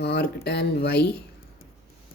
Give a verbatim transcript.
arc tan y